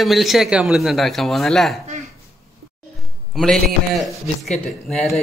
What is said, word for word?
Milk shake നമ്മൾ ഇന്ന് ഉണ്ടാക്കാൻ പോകുന്നല്ലേ. നമ്മളിങ്ങനെ ബിസ്ക്കറ്റ് നേരെ